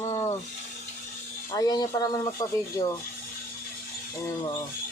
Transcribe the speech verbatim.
Oh, ayaw niya pa naman magpa-video. Ano mo?